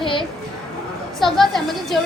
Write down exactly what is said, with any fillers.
हे सगळंच आहे म्हणजे जेवढं